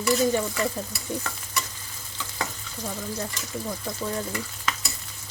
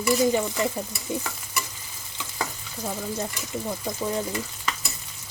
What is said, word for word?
দুদিন যাবত দেখা দিচ্ছি, তো ভাবলাম যে আজকে একটু ভর্তা করে দিই।